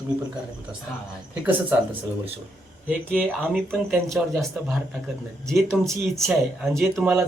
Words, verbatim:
तुम्ही पण कारणीभूत असता. हे कसं चालतं सगळं वर्षभर? हे की आम्ही पण त्यांच्यावर जास्त भार टाकत नाही. जे तुमची इच्छा आहे आणि जे तुम्हाला